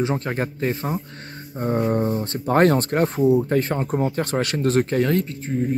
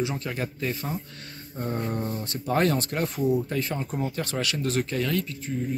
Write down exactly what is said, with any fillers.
Les gens qui regardent T F un, euh, c'est pareil, dans ce cas-là, il faut que tu ailles faire un commentaire sur la chaîne de The Kairi, puis que tu